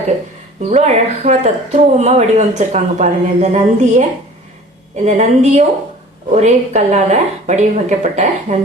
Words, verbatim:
இவ்வளோ அழகாக தத்ரூபமாக வடிவமைச்சிருக்காங்க பாருங்கள். இந்த நந்தியை இந்த நந்தியும் ஒரே கல்லால் வடிவமைக்கப்பட்ட நந்தி.